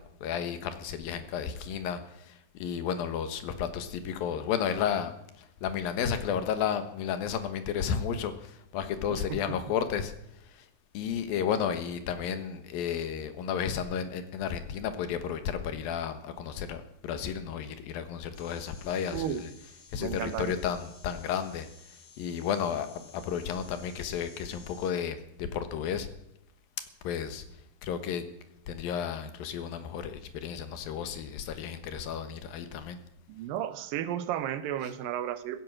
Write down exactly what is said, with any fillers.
hay carnicerías en cada esquina, y bueno, los, los platos típicos, bueno, es la, la milanesa, que la verdad la milanesa no me interesa mucho, más que todo serían los cortes. Y eh, bueno, y también eh, una vez estando en, en Argentina podría aprovechar para ir a, a conocer Brasil, ¿no? Ir, ir a conocer todas esas playas, uh, ese territorio tan, tan grande. Y bueno, a, aprovechando también que sé, que sé un poco de, de portugués, pues creo que tendría inclusive una mejor experiencia. No sé vos si estarías interesado en ir ahí también. No, sí, justamente iba a mencionar a Brasil,